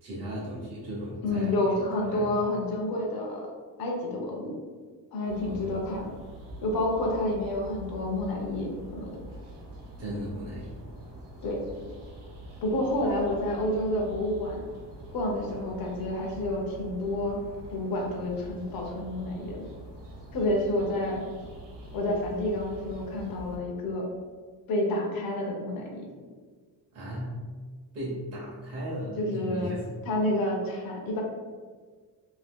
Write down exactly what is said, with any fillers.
嗯，有很多很珍贵的埃及的文物，还挺值得看的。就包括它里面有很多木乃伊什么的。对，不过后来我在欧洲的博物馆逛的时候，感觉还是有挺多博物馆都有存保存木乃伊的。特别是我在我在梵蒂冈的时候看到了一个被打开了的木乃伊，就是它那个产一般。